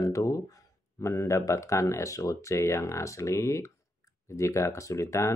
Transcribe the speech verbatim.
Bantu mendapatkan S O C yang asli. Jika kesulitan